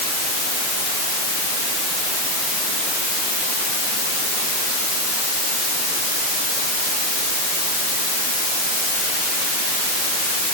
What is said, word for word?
(no speech)